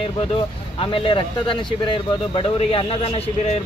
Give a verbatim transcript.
ಇರ್ಬೋದು, ಆಮೇಲೆ ರಕ್ತದಾನ ಶಿಬಿರ ಇರ್ಬೋದು, ಬಡವರಿಗೆ ಅನ್ನದಾನ ಶಿಬಿರ ಇರ್ಬೋದು.